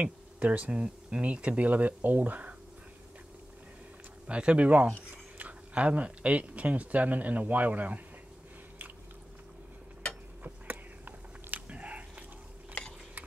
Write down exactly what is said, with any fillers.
I think there's meat could be a little bit old, but I could be wrong. I haven't ate king salmon in a while now.